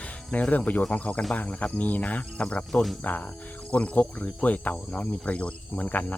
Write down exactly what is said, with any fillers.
ในเรื่องประโยชน์ของเขากันบ้างนะครับมีนะสำหรับต้นก้นคกหรือกล้วยเต่าเนาะมีประโยชน์เหมือนกันนะ